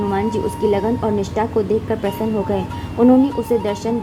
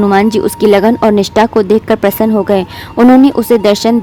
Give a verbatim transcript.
हनुमान जी उसकी लगन और निष्ठा को देखकर प्रसन्न हो गए। उन्होंने उसे दर्शन